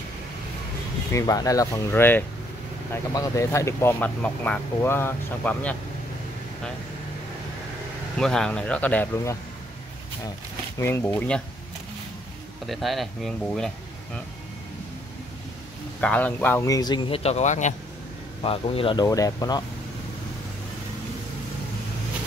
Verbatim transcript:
Nguyên bản đây là phần rề. Đây, các bác có thể thấy được bò mạch mộc mạc của sản phẩm nha. Đấy. Mối hàng này rất là đẹp luôn nha. À, nguyên bụi nha, có thể thấy này, nguyên bụi này. Đó. Cả là bao nguyên zin hết cho các bác nha, và cũng như là độ đẹp của nó.